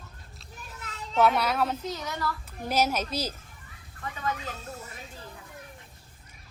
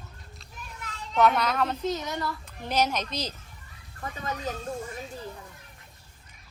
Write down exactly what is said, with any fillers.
ความมาเขามันฟรีแล้วเนาะแม่นให้ฟรีก็จะมาเรียนดูให้มันดีค่ะ